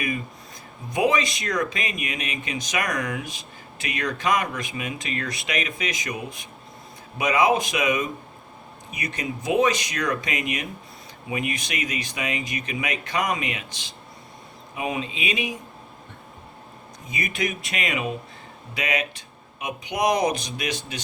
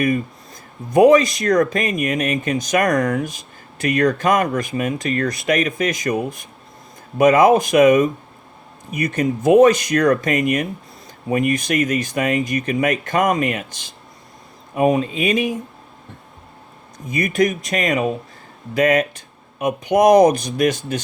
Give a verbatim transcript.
to voice your opinion and concerns to your congressman, to your state officials, but also you can voice your opinion when you see these things. You can make comments on any YouTube channel that applauds this decision.